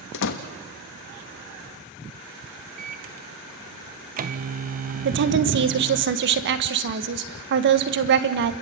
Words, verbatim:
The tendencies which the censorship exercises are those which are recognized